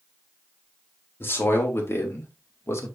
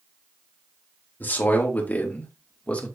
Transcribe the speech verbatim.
The soil within was a